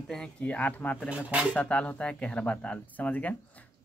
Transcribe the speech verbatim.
जानते हैं कि आठ मात्रा में कौन सा ताल होता है, कहरवा ताल। समझ गए।